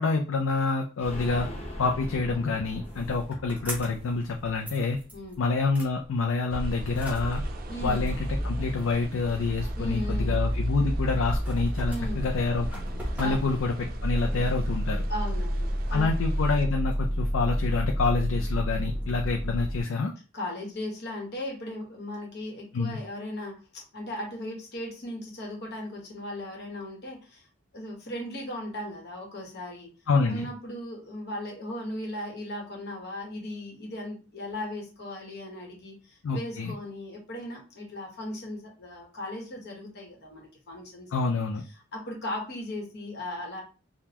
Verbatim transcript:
కూడా ఎప్పుడన్నా కొద్దిగా కాపీ చేయడం కానీ, అంటే ఒక్కొక్కళ్ళు ఇప్పుడు ఫర్ ఎగ్జాంపుల్ చెప్పాలంటే, హ్మ్. మలయాంలో మలయాళం దగ్గర హ్మ్. వాళ్ళేంటంటే కంప్లీట్ వైట్ అది యేసుకొని, హ్మ్. కొద్దిగా విభూది కూడా రాసుకొని, చాలా హ్మ్. చక్కగా తయారవుతూ ఆ! మల్లెపూలు కూడా పెట్టుకొని ఇలా తయారవుతూ ఉంటారు. అవునవును. అవును. అలాంటివి కూడా ఏదన్నా కొంచెం ఫాలో చేయడం అంటే కాలేజ్ డేస్‌లో గాని, ఇలాగ ఎప్పుడన్నా చేశారా? కాలేజ్ డేస్‌లో అంటే ఇప్పుడు మనకి ఎక్కువ హ్మ్. ఎవరైనా అంటే అటువైపు స్టేట్స్ నుంచి చదువుకోవటానికొచ్చిన వాళ్ళు ఎవరైనా ఉంటే ఆహ్, ఫ్రెండ్లీగా ఉంటాం గదా! ఒక్కోసారి. అవునండి. ఉన్నప్పుడు వాళ్ళ "ఓహ్! నువ్వు ఇలా ఇలా కొన్నావా? ఇది ఇది ఎన్ ఎలా వేసుకోవాలి?" అని అడిగి ఓకే. వేసుకొని ఎప్పుడైనా ఇట్లా ఫంక్షన్స్ ఆహ్, కాలేజ్‌లో జరుగుతాయి గదా! మనకి ఫంక్షన్స్ అవి. అవునవును. అప్పుడు కాపీ జేసి ఆహ్, అలా